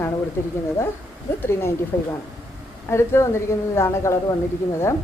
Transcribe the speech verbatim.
ആണ് കൊടുത്തിരിക്കുന്നത്. ഇത് ത്രീ നയൻറ്റി ഫൈവ് ആണ്. അടുത്ത് വന്നിരിക്കുന്നത് ഇതാണ് കളർ വന്നിരിക്കുന്നത്.